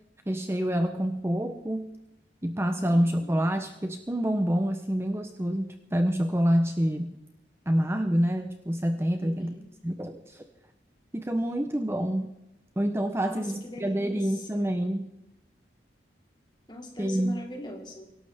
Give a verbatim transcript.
recheio ela com coco e passo ela no chocolate, fica tipo um bombom, assim, bem gostoso. Tipo, pega um chocolate amargo, né? Tipo setenta, oitenta por cento. Fica muito bom. Ou então faço Nossa, esses que brigadeirinhos delícia. também. Nossa, deve ser Sim. maravilhoso.